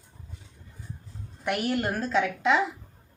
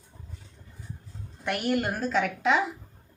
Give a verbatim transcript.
தையல் வந்து கரெக்டாக